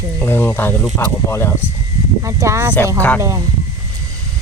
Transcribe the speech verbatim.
เรื่องถ่ายเป็นรูปภาพของพอแล้วอาจารย์ใส่หอมแดง